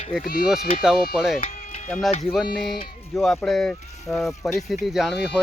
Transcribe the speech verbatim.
એક દિવસ વિતાવવો પડે, એમના જીવનની જો આપણે પરિસ્થિતિ જાણવી હોય